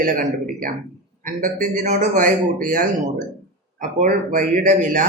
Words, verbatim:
വില കണ്ടുപിടിക്കാം. അൻപത്തിയഞ്ചിനോട് വൈ കൂട്ടിയാൽ നൂറ്. അപ്പോൾ വൈയുടെ വില